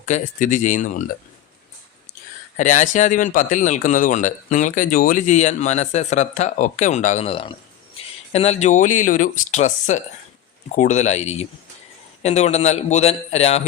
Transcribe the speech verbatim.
ഒക്കെ സ്ഥിതി ചെയ്യുന്നുമുണ്ട്. രാശ്യാധിപൻ പത്തിൽ നിൽക്കുന്നത് കൊണ്ട് നിങ്ങൾക്ക് ജോലി ചെയ്യാൻ മനസ്സ് ശ്രദ്ധ ഒക്കെ ഉണ്ടാകുന്നതാണ്. എന്നാൽ ജോലിയിലൊരു സ്ട്രെസ്സ് കൂടുതലായിരിക്കും. എന്തുകൊണ്ടെന്നാൽ ബുധൻ രാഹു